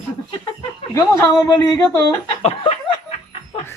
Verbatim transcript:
Ikaw mo sama balikat oh.